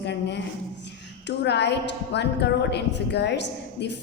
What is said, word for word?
करने हैं। To write one crore in figures, the